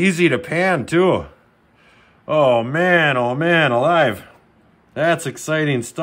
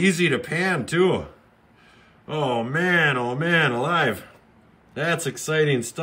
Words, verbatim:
Easy to pan too. Oh man, oh man, alive. That's exciting stuff.